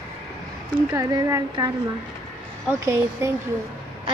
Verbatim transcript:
Nunca le da el karma. Okay, thank you.